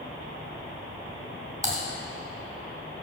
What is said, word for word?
(no speech)